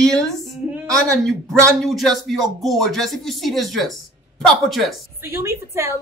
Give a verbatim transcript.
heels mm-hmm. and a new brand new dress for your gold dress. If you see this dress, proper dress. So you mean to tell